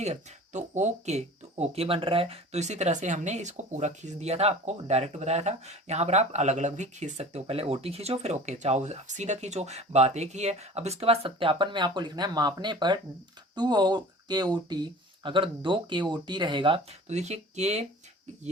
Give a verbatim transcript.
ठीक है। तो ओके तो ओके बन रहा है। तो इसी तरह से हमने इसको पूरा खींच दिया था, आपको डायरेक्ट बताया था। यहाँ पर आप अलग अलग भी खींच सकते हो, पहले ओटी खींचो फिर ओके, चाहो आप सीधा खींचो, बात एक ही है। अब इसके बाद सत्यापन में आपको लिखना है मापने पर टू के ओ टी, अगर दो के ओ टी रहेगा तो देखिए के